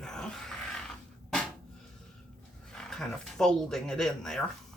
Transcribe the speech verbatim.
now. Kind of folding it in there.